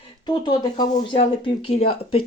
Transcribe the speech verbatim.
Тут одекаво взяли пів кіля